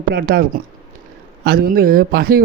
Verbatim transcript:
பிளாட்டாக இருக்கும். அது வந்து பகை